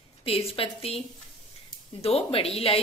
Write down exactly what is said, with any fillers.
तेज पत्ती, दो बड़ी इलायची,